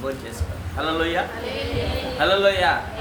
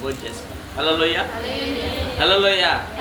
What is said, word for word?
భోజనం చేసుకోవాలి. హల్లెలూయా, హల్లెలూయా.